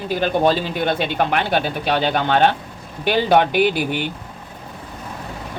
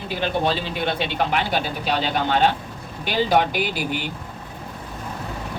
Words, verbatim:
integral को volume integral से यदि कंबाइन कर दें तो क्या हो जाएगा हमारा del dot D D we